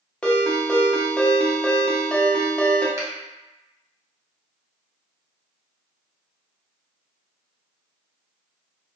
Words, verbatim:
(no speech)